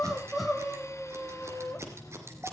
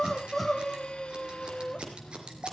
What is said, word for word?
(no speech)